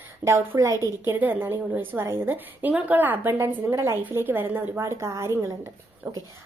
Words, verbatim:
Doubtful ആയിട്ട് ഇരിക്കരുത് എന്നാണ് യൂണിവേഴ്സ് പറയുന്നത്. നിങ്ങൾക്കുള്ള അബണ്ടൻസ്, നിങ്ങളുടെ ലൈഫിലേക്ക് വരുന്ന ഒരുപാട് കാര്യങ്ങളുണ്ട്. ഓക്കെ,